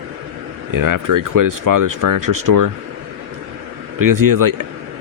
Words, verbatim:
You know, after he quit his father's furniture store, because he has like